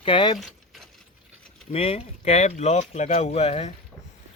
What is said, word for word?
Cab में cab lock लगा हुआ है।